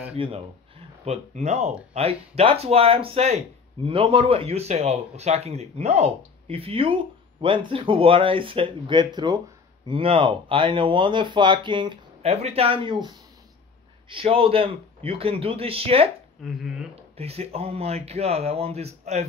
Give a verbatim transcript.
you know. But no, I. That's why I'm saying no more way. You say, oh, sucking dick. No, if you went through what I said, get through. No, I don't wanna fucking. Every time you show them you can do this shit, mm-hmm. they say, oh my god, I want this.